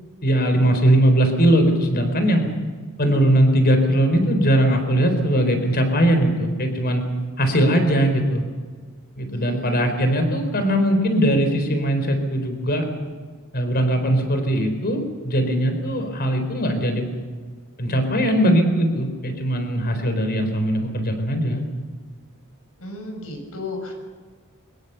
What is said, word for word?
ya masih lima belas kilo gitu, sedangkan yang penurunan tiga kilo itu jarang aku lihat sebagai pencapaian gitu, kayak cuman hasil aja gitu gitu dan pada akhirnya tuh karena mungkin dari sisi mindsetku juga eh, beranggapan seperti itu, jadinya tuh hal itu nggak jadi pencapaian bagiku gitu, kayak cuman hasil dari yang selama ini aku kerjakan aja. Hmm, gitu.